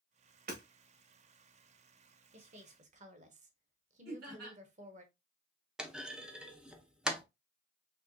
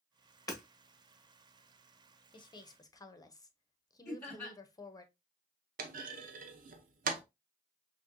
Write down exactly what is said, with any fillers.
His face was colorless. He moved the lever forward.